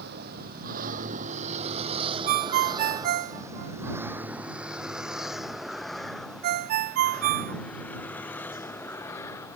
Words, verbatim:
(no speech)